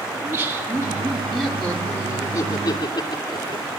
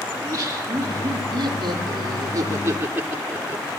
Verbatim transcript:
(no speech)